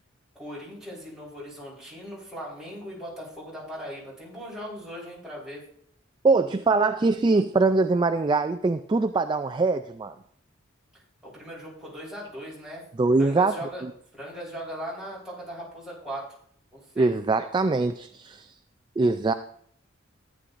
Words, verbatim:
Corinthians e Novo Horizontino, Flamengo e Botafogo da Paraíba. Tem bons jogos hoje, hein, pra ver. Pô, te falar que esse Frangas e Maringá aí tem tudo pra dar um head, mano. O primeiro jogo ficou dois a dois, né? dois a dois. Joga, Frangas joga lá na Toca da Raposa quatro. Exatamente. Exato.